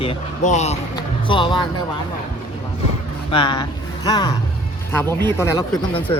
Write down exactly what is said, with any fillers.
บ่ข้อว่านได้หวานบ่มาถ้าถามว่าพี่ตอนไหนเราคืนต้องกันเสิร์ฟ